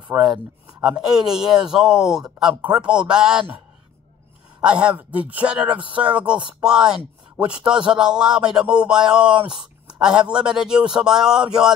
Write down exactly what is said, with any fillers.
friend. I'm eighty years old. I'm a crippled man. I have degenerative cervical spine, which doesn't allow me to move my arms. I have limited use of my arm joint.